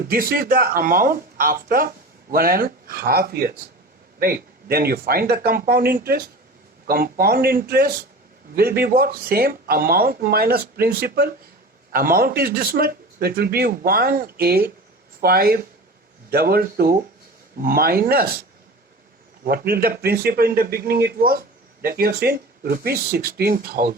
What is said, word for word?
This is the amount after one and a half years, right? Then you find the compound interest. Compound interest will be what? Same amount minus principal. Amount is this much, so it will be one eight five two two minus what will the principal in the beginning it was that you have seen rupees sixteen thousand.